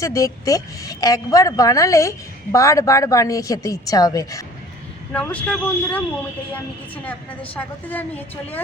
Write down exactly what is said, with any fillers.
দেখতে, একবার বানালেই বারবার বানিয়ে খেতে ইচ্ছা হবে। নমস্কার বন্ধুরা, মৌমিতা ইয়াম্মি কিচেনে আপনাদের স্বাগত জানিয়ে চলে